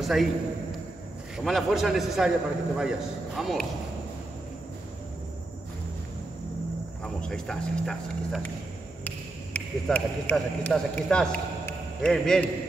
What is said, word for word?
Estás ahí. Toma la fuerza necesaria para que te vayas. Vamos. Vamos, ahí estás, ahí estás, aquí estás. Aquí estás, aquí estás, aquí estás, aquí estás. Bien, bien.